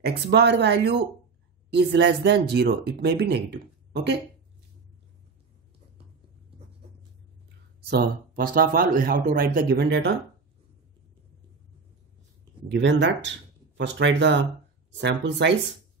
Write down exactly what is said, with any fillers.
x bar value is less than zero, it may be negative. Okay. So first of all, we have to write the given data. Given that, first write the sample size.